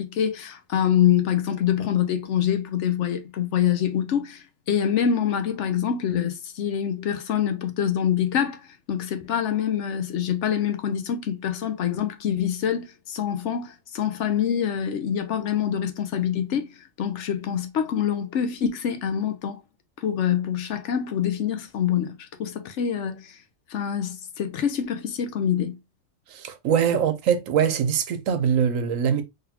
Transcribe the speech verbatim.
compliqué, hem, par exemple, de prendre des congés pour des voya pour voyager ou tout et même mon mari, par exemple, heu, s'il est une personne porteuse d'handicap, donc c'est pas la même, heu, c j'ai pas les mêmes conditions qu'une personne, par exemple, qui vit seule, sans enfant, sans famille, heu, il y a pas vraiment de responsabilité. Donc je pense pas qu'on l'on peut fixer un montant pour, heu, pour chacun pour définir son bonheur. Je trouve ça très, heu, enfin, c'est très superficiel comme idée. Ouais, en fait, ouais, c'est discutable le le le la mé